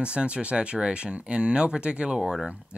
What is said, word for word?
Sensor saturation, in no particular order,